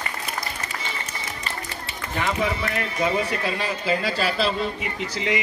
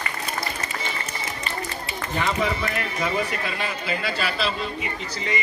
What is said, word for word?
यहाँ पर मैं गर्व से करना कहना चाहता हूँ कि पिछले